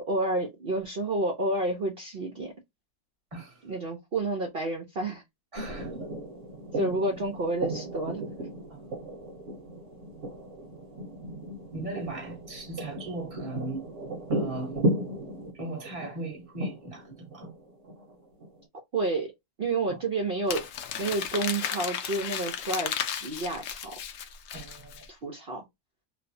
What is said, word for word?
偶尔有时候我偶尔也会吃一点那种糊弄的白人饭，就如果重口味的吃多了。你那里买食材做可能呃中国菜会会难的吧？会，因为我这边没有没有中超，只有那个土耳其亚超、土超，